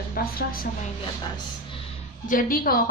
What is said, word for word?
pasrah sama yang di atas. Jadi kalau